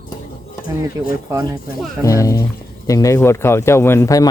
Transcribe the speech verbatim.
ทั้งมีที่อวยพรให้เพิ่นจังได๋หัวเข่าเจ้าเหมือนไผ